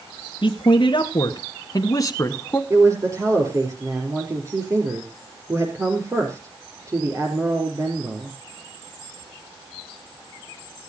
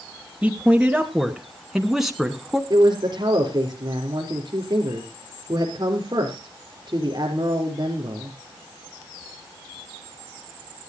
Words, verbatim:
He pointed upward and whispered, It was the tallow-faced man wanting two fingers who had come first to the Admiral Benbow.